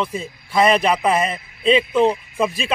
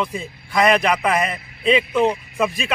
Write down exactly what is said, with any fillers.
से खाया जाता है। एक तो सब्जी का